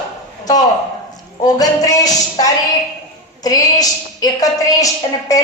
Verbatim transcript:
તો ઓગણત્રીસ તારીખ, ત્રીસ, એકત્રીસ અને